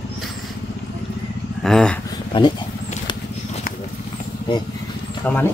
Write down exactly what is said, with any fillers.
À, bạn ấy. Đây, sao bạn ấy?